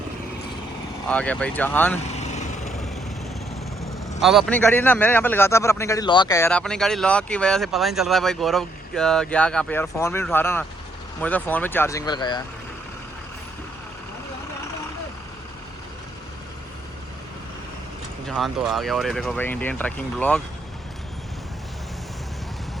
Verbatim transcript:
आ गया भाई जहान। अब अपनी गाड़ी ना मैंने यहाँ पे लगाता पर अपनी गाड़ी लॉक है यार। अपनी गाड़ी लॉक की वजह से पता नहीं चल रहा है भाई गौरव गया कहाँ पे यार। फ़ोन भी नहीं उठा रहा ना, मुझे तो फ़ोन पे चार्जिंग पे लगाया है। जहान तो आ गया। और ये देखो भाई इंडियन ट्रैकिंग ब्लॉग।